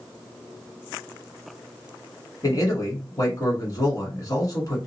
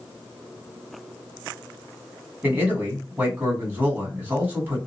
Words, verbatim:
In Italy, white gorgonzola is also put